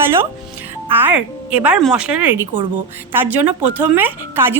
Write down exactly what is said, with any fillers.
গেল। আর এবার মশলাটা রেডি করব। তার জন্য প্রথমে কাজু